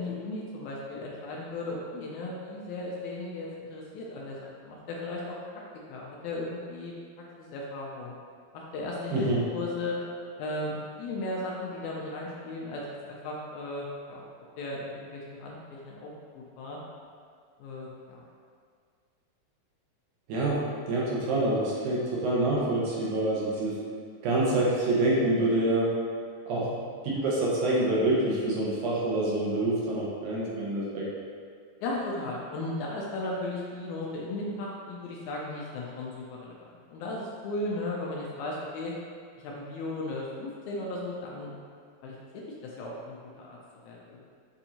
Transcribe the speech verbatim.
wenn die Uni zum Beispiel entscheiden würde: „Okay, ne, wie sehr ist derjenige jetzt interessiert an der Sache? Macht der vielleicht auch Praktika? Hat der irgendwie Praxiserfahrung? Macht der Erste-Hilfe-Kurse?“ Ähm, viel mehr Sachen, die damit reinspielen, als jetzt einfach, äh, ja, ob der in irgendwelchen anderen Fächern auch gut war. Äh, ja. Ja, ja, total. Also, das klingt total nachvollziehbar. Also, dieses ganzheitliche Denken würde ja auch viel besser zeigen, wer wirklich für so 'n Fach oder so 'n Beruf dann auch brennt im Endeffekt. Ja, total. Und da ist dann natürlich die Note in dem Fach, die würde ich sagen, die ist dann schon super relevant. Und da ist es cool, ne, wenn man jetzt weiß, okay, ich habe in Bio 'ne fünfzehn oder so, dann qualifiziert dich das ja auch schon, guter Arzt zu werden, wirklich.